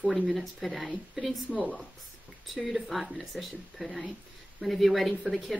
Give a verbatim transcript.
forty minutes per day, but in small lots, two to five minute sessions per day. Whenever you're waiting for the kettle